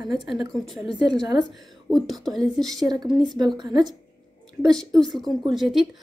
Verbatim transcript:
القناه انكم تفعلوا زر الجرس وتضغطوا على زر الاشتراك بالنسبه للقناه باش يوصلكم كل جديد.